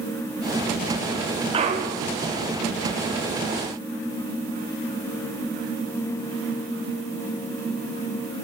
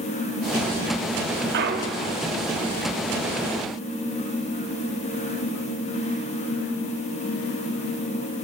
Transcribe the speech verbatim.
(no speech)